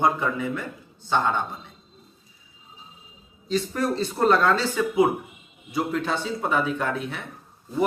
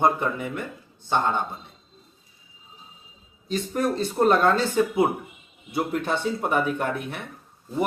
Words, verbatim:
भर करने में सहारा बने। इस पे इसको लगाने से पूर्व जो पीठासीन पदाधिकारी हैं वो